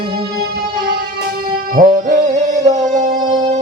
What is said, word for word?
হরে